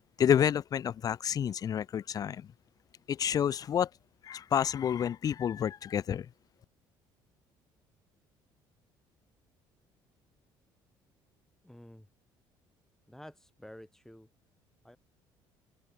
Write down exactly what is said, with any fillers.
the development of vaccines in record time. It shows what's possible when people work together. Mm, that's very true. I